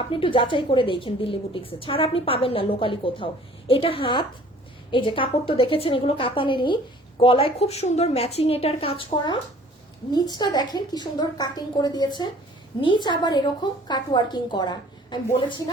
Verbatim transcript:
আপনি একটু যাচাই করে দেখেন দিল্লি বুটিক্সে, ছাড়া আপনি পাবেন না লোকালি কোথাও। এটা হাত, এই যে কাপড় তো দেখেছেন, এগুলো কাতানেরই, গলায় খুব সুন্দর ম্যাচিং এটার কাজ করা, নিচটা দেখেন কি সুন্দর কাটিং করে দিয়েছে, নিচ আবার এরকম কাট ওয়ার্কিং করা। আমি বলেছি না